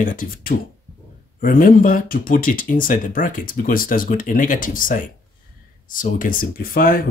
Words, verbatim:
negative two. Remember to put it inside the brackets because it has got a negative sign. So we can simplify.